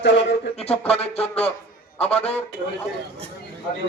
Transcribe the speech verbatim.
কিছুক্ষণের জন্য আমাদের